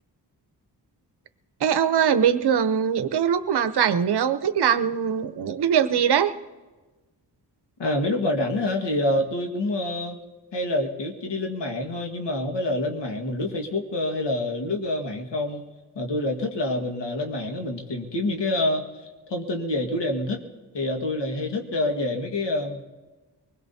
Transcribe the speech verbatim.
Ê ông ơi, bình thường những cái lúc mà rảnh thì ông thích làm những cái việc gì đấy? À, mấy lúc mà rảnh hả thì ờ, tôi cũng ờ, hay là kiểu chỉ đi lên mạng thôi, nhưng mà không phải là lên mạng mình lướt Facebook ờ, hay là lướt ờ, mạng không, mà tôi lại thích là mình ờ, lên mạng á, mình tìm kiếm những cái ờ, thông tin về chủ đề mình thích. Thì ờ, tôi lại hay thích ờ, về mấy cái ờ,